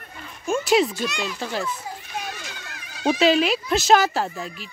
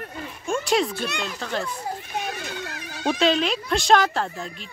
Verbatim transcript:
Închezgâtă-l, tăgăs. Utelek pășata da git.